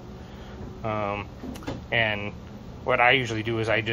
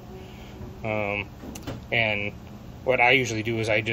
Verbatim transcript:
Um, and what I usually do is I just